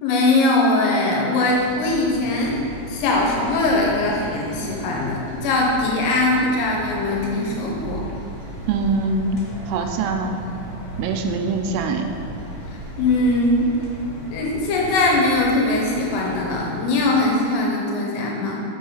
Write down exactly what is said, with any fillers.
没有哎，我我以前小时候有一个很喜欢的，叫迪安，不知道你有没有听说过？嗯，好像没什么印象哎。嗯，呃现在没有特别喜欢的了。你有很喜欢的作家吗？